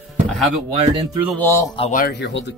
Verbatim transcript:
I have it wired in through the wall. I'll wire it here, hold the